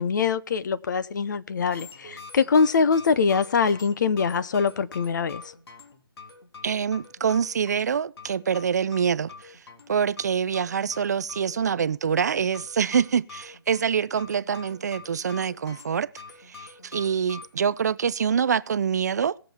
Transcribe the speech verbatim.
miedo que lo pueda hacer inolvidable. ¿Qué consejos darías a alguien que viaja solo por primera vez? Em, considero que perder el miedo, porque viajar solo sí es una aventura, es, es salir completamente de tu zona de confort. Y yo creo que si uno va con miedo,